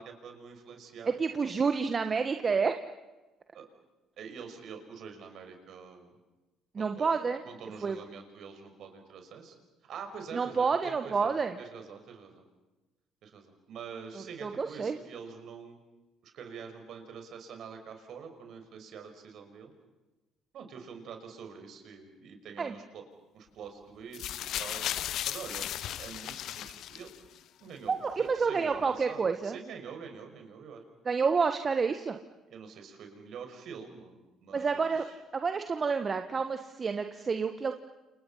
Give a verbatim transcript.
que é para não influenciar. É tipo júris na América, é? Eles, eles, os júris na América não podem. Não estão no Foi... julgamento, eles não podem ter acesso. Ah, pois é. Não pois podem, é, não pois podem. É. Tens razão, tens razão. Tens razão. Mas sim, é tipo isso. Eles não, os cardeais não podem ter acesso a nada cá fora para não influenciar a decisão dele. Pronto, e o filme trata sobre isso e, e tem é. uns, uns plot twists e tal. Mas olha, é muito... Ele ganhou. Não, mas ele ganhou qualquer coisa? Sim, ganhou, ganhou, ganhou. Eu... Ganhou o Oscar, é isso? Eu não sei se foi do melhor filme. Mas, mas agora, agora estou-me a lembrar que há uma cena que saiu que ele